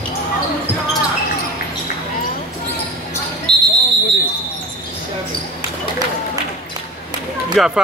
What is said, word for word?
You got five.